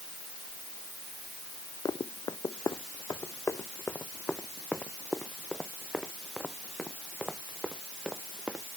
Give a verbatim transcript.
(no speech)